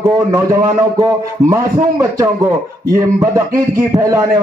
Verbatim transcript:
को, नौजवानों को, मासूम बच्चों को ये बदअकीदगी फैलाने